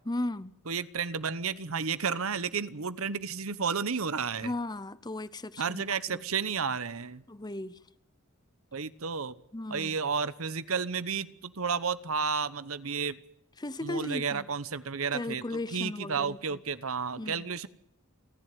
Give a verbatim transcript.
हम्म। तो एक ट्रेंड बन गया कि हाँ ये करना है, लेकिन वो ट्रेंड किसी चीज में फॉलो नहीं हो रहा है। हाँ, तो हर एक्सेप्शन। जगह एक्सेप्शन ही आ रहे हैं। वही। वही तो। हम्म। वही, और फिजिकल में भी तो थोड़ा बहुत था, मतलब ये फिजिकल मोल ठीक वगैरह था। कॉन्सेप्ट वगैरह थे तो कैलकुलेशन ठीक ही था, ओके वगैरह। ओके था। हम्म। कैलकुलेशन